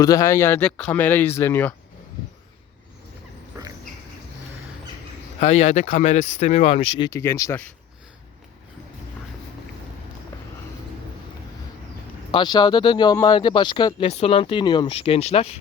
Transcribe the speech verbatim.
Burada her yerde kamera izleniyor. Her yerde kamera sistemi varmış. İyi ki gençler. Aşağıda da normalde başka restoranta iniyormuş gençler.